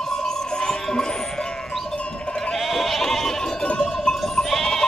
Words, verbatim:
(no speech)